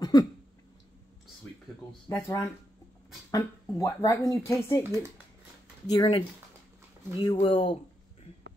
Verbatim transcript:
Sweet pickles. That's what I'm. I'm. What? Right when you taste it, you, you're gonna. You will.